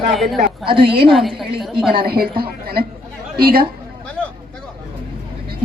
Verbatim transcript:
ಅದು ಏನು ಅಂತ ಹೇಳಿ ಈಗ ನಾನು ಹೇಳ್ತಾ ಹೋಗ್ತೇನೆ. ಈಗ